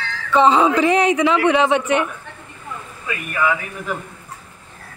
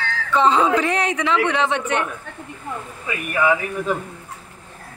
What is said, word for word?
कहाँ पर है इतना बुरा बच्चे।